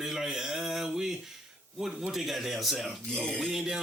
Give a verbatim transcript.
They like, uh, we, what, what they got down south? Yeah. Oh, we ain't down